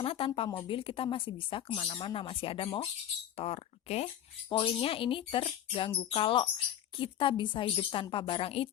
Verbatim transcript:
Karena tanpa mobil kita masih bisa kemana-mana, masih ada motor. Oke, poinnya ini terganggu. Kalau kita bisa hidup tanpa barang itu,